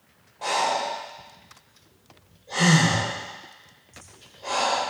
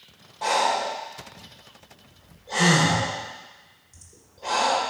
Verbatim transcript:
(no speech)